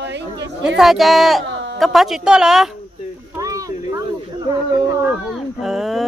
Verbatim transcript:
hiện tại cha các bác chỉ to là ờ